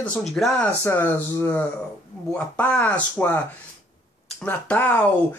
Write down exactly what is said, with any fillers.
ação de graças, a Páscoa, Natal,